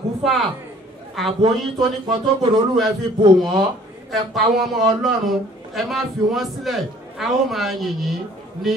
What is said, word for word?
Kúfà ààbò yín tó nípọn tó gbòòrò Olúwa fi bò wọ́n, ẹ pa wọ́n mọ́ Ọlọ́run, ẹ má fi wọ́n sílẹ̀, a ó máa yìn yín ní